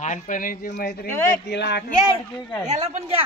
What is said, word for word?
लहानपणीची मैत्रीण तिला आठवण पडते काय? याला पण घ्या.